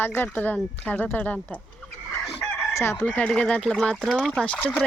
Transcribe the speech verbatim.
కడతాడంట కడుగుతాడంట చేపలు కడిగే దాంట్లో మాత్రం ఫస్ట్